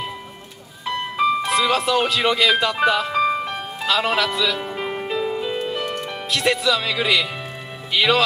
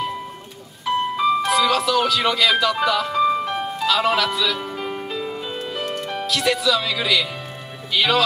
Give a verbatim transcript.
翼を広げ歌ったあの夏、季節は巡り、色は